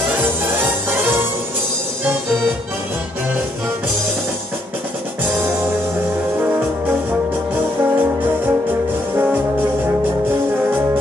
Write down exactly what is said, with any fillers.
(no speech)